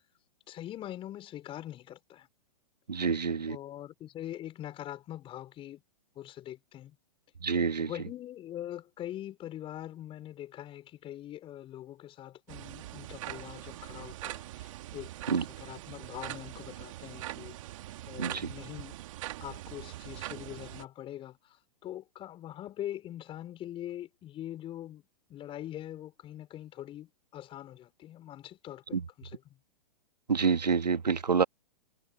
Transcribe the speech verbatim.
सही मायनों में स्वीकार नहीं करता है। जी, जी, जी। और इसे एक नकारात्मक भाव की ओर से देखते हैं। जी, जी, जी। वहीं अ, कई परिवार मैंने देखा है कि कई अ, लोगों के साथ उन उनका परिवार जब खड़ा होता है, एक हुँ, सकारात्मक भाव में उनको बताते हैं कि अ, जी। नहीं, आपको इस चीज़ से भी गुज़रना पड़ेगा। तो क वहाँ पे इंसान के लिए ये जो लड़ाई है, वो कहीं न कहीं थोड़ी आसान हो जाती है, मानसिक तौर पे कम से कम। जी, जी, जी, बिल्कुल।